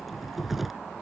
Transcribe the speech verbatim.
(no speech)